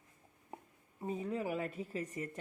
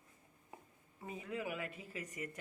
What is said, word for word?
มีเรื่องอะไรที่เคยเสียใจ